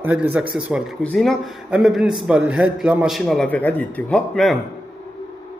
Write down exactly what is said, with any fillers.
هاد لي زاكسيسوار د الكوزينه. اما بالنسبه لهاد لا ماشين لافي غادي يديوها معاهم.